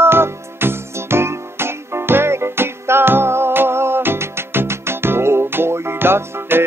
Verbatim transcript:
生きてきた思い出して